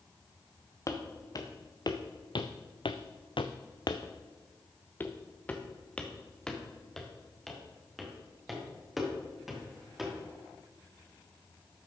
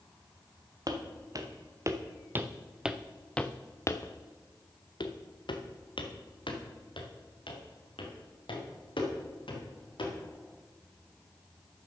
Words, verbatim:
(no speech)